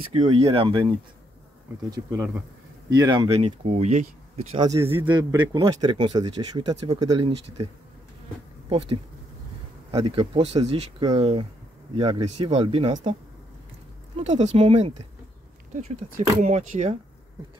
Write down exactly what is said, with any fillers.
Că eu ieri am venit. Uite aici pe larva. Ieri am venit cu ei. Deci azi e zi de recunoaștere, cum să zice. Și uitați-vă cât de liniștite. Poftim. Adică poți să zici că e agresivă albina asta? Nu, tata, sunt momente. Deci uitați, e frumoacia. Uite.